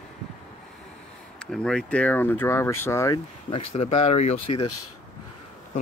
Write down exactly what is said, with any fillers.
And right there on the driver's side, next to the battery, you'll see this